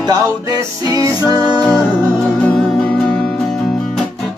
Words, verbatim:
tal decisão.